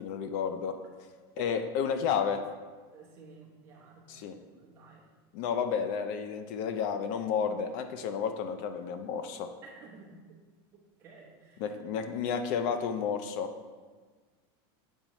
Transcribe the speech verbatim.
non ricordo. È, è una chiave? Eh, sì, bianca. Sì. Dai. No, vabbè, era l'identità della chiave, non morde, anche se una volta una chiave mi ha morso. Ok. Mi ha, mi ha- mi ha chiavato un morso.